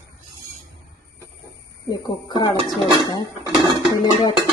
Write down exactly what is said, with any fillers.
Cooker അടച്ചു കൊടുക്കാം. പിന്നെ ഒരു